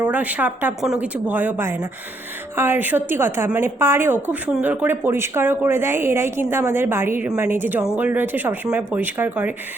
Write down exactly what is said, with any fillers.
ওরা সাপ টাপ কোনো কিছু ভয়ও পায় না। আর সত্যি কথা মানে পারেও খুব সুন্দর করে পরিষ্কারও করে দেয়। এরাই কিন্তু আমাদের বাড়ির মানে যে জঙ্গল রয়েছে সবসময় পরিষ্কার করে।